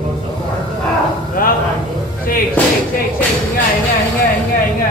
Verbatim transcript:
Shake, shake, shake, shake. Ingat, ingat, ingat, ingat, ingat.